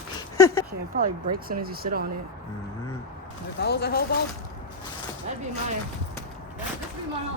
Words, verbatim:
It'll probably break as soon as you sit on it. Mm-hmm. If I was a hobo, that'd be my, that'd be my